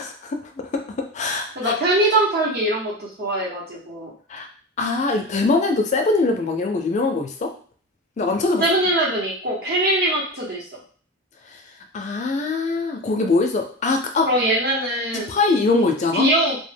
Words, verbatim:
나 편의점 털기 이런 것도 좋아해가지고. 아, 대만에도 세븐일레븐 막 이런 거 유명한 거 있어? 나 안 찾아봤어. 세븐일레븐 있고 패밀리마트도 있어. 아, 거기 뭐 있어? 아, 아 그럼 얘네는 파이 이런 거 있잖아. 귀여운